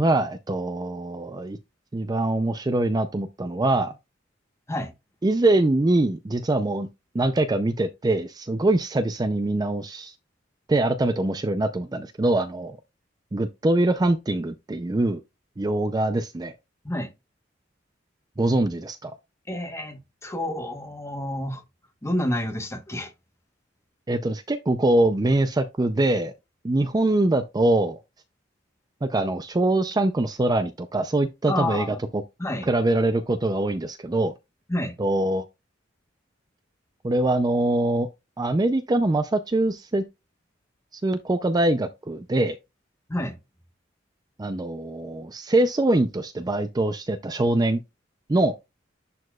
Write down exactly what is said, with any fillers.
は、えっと、一番面白いなと思ったのは、はい。以前に実はもう何回か見てて、すごい久々に見直して、改めて面白いなと思ったんですけど、あの、グッドウィルハンティングっていう洋画ですね。はい。ご存知ですか？えーっと、どんな内容でしたっけ？えっとですね、結構こう名作で、日本だと、なんかあの、ショーシャンクの空にとか、そういった多分映画あとこあ、はう比い。べられることが多いんですけど、はい。と、これはあの、アメリカのマサチューセッツ工科大学で、はい。あの、清掃員としてバイトをしてた少年の